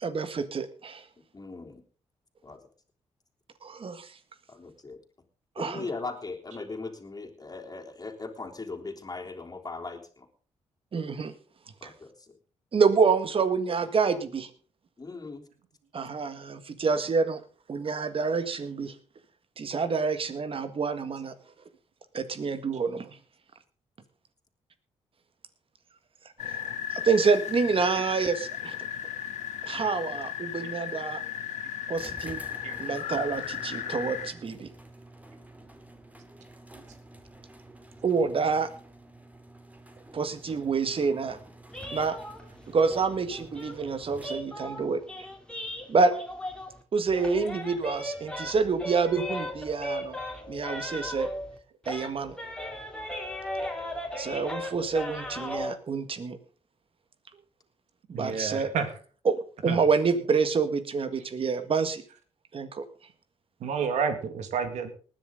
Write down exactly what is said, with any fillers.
Abafete. Mm. Yeah, like I may be with me a pointed or bit my head or mobile light. Mm-hmm. No one so when you are guide be. Mm. Aha, Fitiasiano, when you have direction be. Tis our direction and our buana manner at me do on. I think said Nina, yes. How are Ubanyada positive mental attitude towards baby? Oh, that positive way saying that, nah, because that makes you believe in yourself so you can do it. But who say individuals, and he said you'll be able to be a me, I will say, say, a man. So, one for seven to me, but say, oh, my when you brace over between a bit, yeah, Bansi, thank you. No, you're right. It's like that.